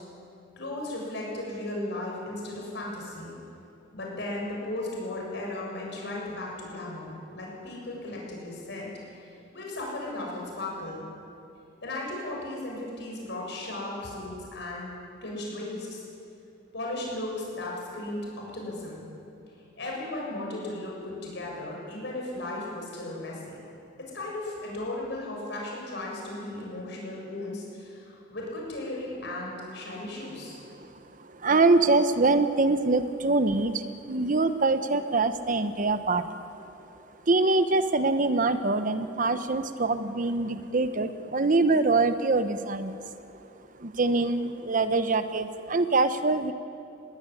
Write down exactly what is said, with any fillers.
Clothes reflected real life instead of fantasy. But then the post-war era went right back to glamour, like people collectively said, "We've suffered enough in sparkle." The nineteen forties and fifties brought sharp suits and clinched waists, polished looks that screamed optimism. Everyone wanted to look good together, even if life was still messy. It's kind of adorable how fashion tries to heal emotional wounds with good tailoring and shiny shoes. And just when things look too neat, youth culture crushed the entire party. Teenagers suddenly mattered and fashion stopped being dictated only by royalty or designers. Denim, leather jackets, and casual